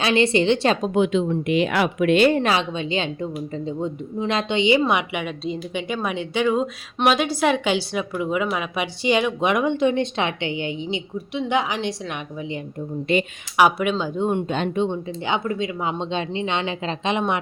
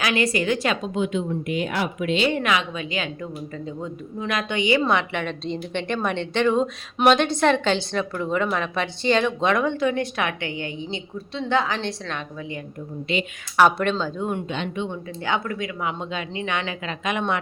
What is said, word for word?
అనేసి ఏదో చెప్పబోతూ ఉంటే అప్పుడే నాగవల్లి అంటూ ఉంటుంది, వద్దు నువ్వు నాతో ఏం మాట్లాడద్దు, ఎందుకంటే మన ఇద్దరు మొదటిసారి కలిసినప్పుడు కూడా మన పరిచయాలు గొడవలతోనే స్టార్ట్ అయ్యాయి, నీకు గుర్తుందా అనేసి నాగవల్లి అంటూ ఉంటే అప్పుడే మధు ఉంటూ అంటూ ఉంటుంది, అప్పుడు మీరు మా అమ్మగారిని నాన్న రకాల మాట